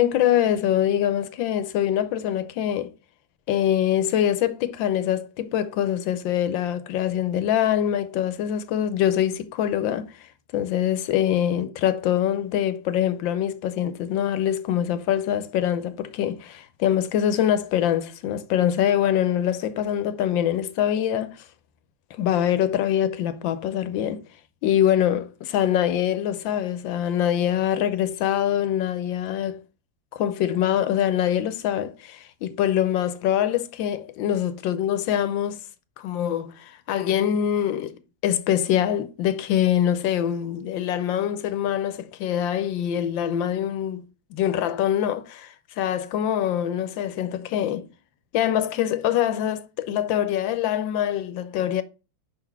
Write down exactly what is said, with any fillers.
Creo eso, digamos que soy una persona que eh, soy escéptica en ese tipo de cosas, eso de la creación del alma y todas esas cosas. Yo soy psicóloga, entonces eh, trato de, por ejemplo, a mis pacientes no darles como esa falsa esperanza, porque digamos que eso es una esperanza, es una esperanza de, bueno, no la estoy pasando tan bien en esta vida, va a haber otra vida que la pueda pasar bien. Y bueno, o sea, nadie lo sabe, o sea, nadie ha regresado, nadie ha confirmado, o sea, nadie lo sabe. Y pues lo más probable es que nosotros no seamos como alguien especial, de que, no sé, un- el alma de un ser humano se queda y el alma de un, de un ratón no. O sea, es como, no sé, siento que... Y además que, es- o sea, esa es la teoría del alma, la teoría